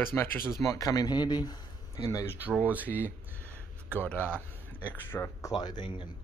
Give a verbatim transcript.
Those mattresses might come in handy. In these drawers here, we've got uh, extra clothing and